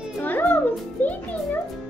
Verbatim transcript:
Oh, it's sleepy, no?